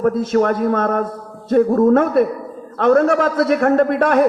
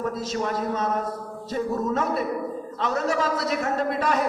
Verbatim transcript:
छत्रपती शिवाजी महाराज जे गुरु नव्हते. औरंगाबादचं जे खंडपीठ आहे